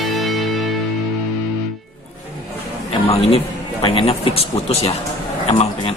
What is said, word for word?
Emang ini pengennya fix putus ya, emang pengen